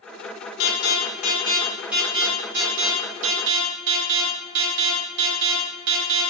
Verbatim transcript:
(no speech)